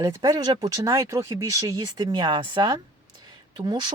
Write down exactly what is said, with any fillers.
Але тепер вже починаю трохи більше їсти м'яса, тому що